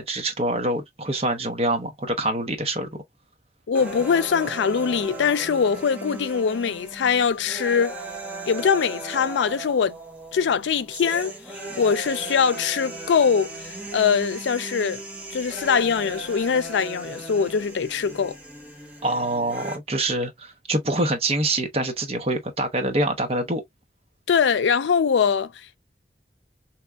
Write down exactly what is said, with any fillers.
只吃多少肉会算这种量吗？或者卡路里的摄入？我不会算卡路里，但是我会固定我每一餐要吃，也不叫每一餐吧，就是我至少这一天我是需要吃够，呃，像是就是四大营养元素，应该是四大营养元素，我就是得吃够。哦，就是就不会很精细，但是自己会有个大概的量，大概的度。对，然后我